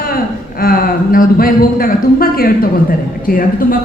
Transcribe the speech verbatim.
ನಾವು ದುಬೈ ಹೋಗಿದಾಗ ತುಂಬ ಕೇರ್ ತೊಗೊತಾರೆ. ಅದು ತುಂಬ